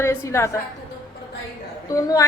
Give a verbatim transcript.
AC ਲਾਤਾ ਤੂੰ